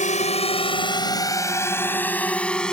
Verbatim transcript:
(no speech)